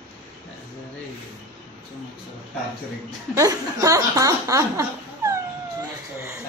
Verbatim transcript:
cuma cuma